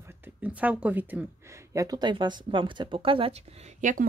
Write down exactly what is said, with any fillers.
całkowitymi. Ja tutaj was, wam chcę pokazać, jak